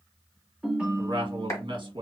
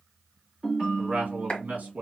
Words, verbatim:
A raffle of mess